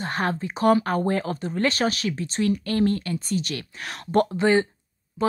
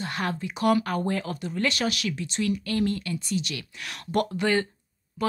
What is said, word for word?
have become aware of the relationship between Amy and T J. But the But